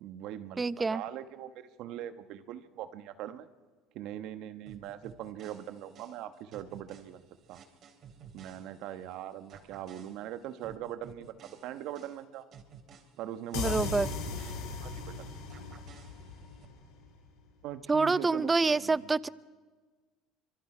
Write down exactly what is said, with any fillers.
वही मन ठीक है। मजाल है कि वो मेरी सुन ले, वो बिल्कुल नहीं, वो अपनी अकड़ में कि नहीं नहीं नहीं नहीं मैं सिर्फ पंखे का बटन रहूंगा, मैं आपकी शर्ट का बटन नहीं बन सकता। मैंने कहा यार अब मैं क्या बोलूं, मैंने कहा चल शर्ट का बटन नहीं बनना तो पैंट का बटन बन जा, पर उसने बरोबर। छोड़ो तुम तो ये सब तो